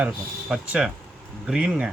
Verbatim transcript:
இருக்கும். பச்சை க்ரீனுங்க.